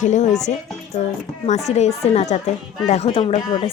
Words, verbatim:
ছেলে হয়েছে, তো মাসিরা এসছে নাচাতে। দেখো তোমরা পুরোটা।